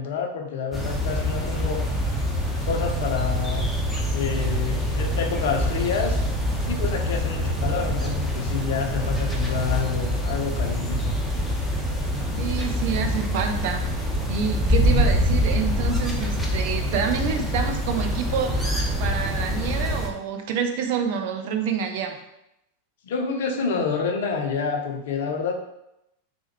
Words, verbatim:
Porque la verdad están haciendo cosas para eh, épocas frías y pues aquí hacen calor, entonces sí ya se puede comprar algo, algo caliente. Sí, sí hace falta. ¿Y qué te iba a decir? Entonces, este, ¿también necesitamos como equipo para la nieve o crees que eso nos lo renten allá? Yo creo que eso nos lo rentan allá, porque la verdad